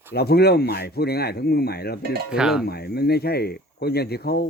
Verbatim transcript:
เราเพิ่งเริ่มใหม่พูดง่ายๆทั้งมือใหม่เราเป็นเริ่มใหม่มันไม่ใช่คนอย่างที่เขา